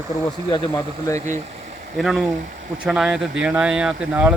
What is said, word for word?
ਕਰੋ ਅਸੀਂ ਵੀ ਅੱਜ ਮਦਦ ਲੈ ਕੇ ਇਹਨਾਂ ਨੂੰ ਪੁੱਛਣ ਆਏ ਤੇ ਦੇਣ ਆਏ ਆ ਤੇ ਨਾਲ